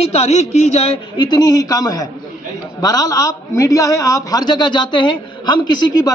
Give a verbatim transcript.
तारीफ की जाए इतनी ही कम है। बहरहाल आप मीडिया है, आप हर जगह जाते हैं, हम किसी की